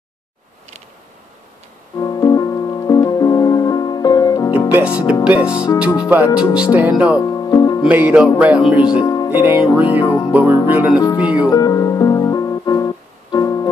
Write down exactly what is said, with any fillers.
The best of the best, two five two stand up, made up rap music. It ain't real, but we're real in the field.